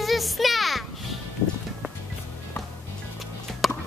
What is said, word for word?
This is a snack.